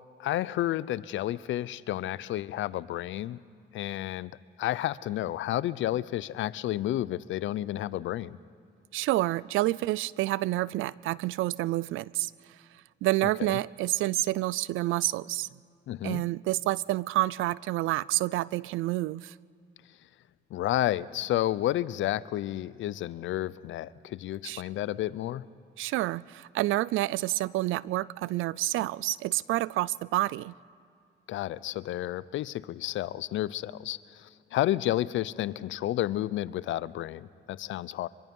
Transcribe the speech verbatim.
I heard that jellyfish don't actually have a brain, and I have to know, how do jellyfish actually move if they don't even have a brain? Sure, jellyfish, they have a nerve net that controls their movements. The nerve Okay. net, it sends signals to their muscles, Hmm. and this lets them contract and relax so that they can move. Right. So, what exactly is a nerve net? Could you Sh- explain that a bit more? Sure, a nerve net is a simple network of nerve cells. It's spread across the body. Got it. So, they're basically cells, nerve cells. How do jellyfish then control their movement without a brain? That sounds hard.